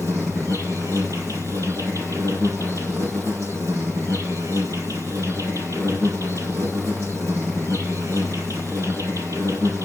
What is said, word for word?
(no speech)